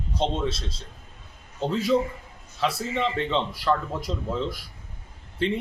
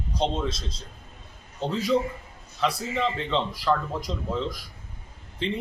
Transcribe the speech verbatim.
খবর এসেছে। অভিযোগ, হাসিনা বেগম ষাট বছর বয়স, তিনি